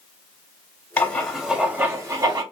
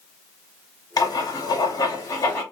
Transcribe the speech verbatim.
(no speech)